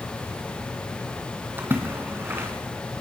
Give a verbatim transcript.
(no speech)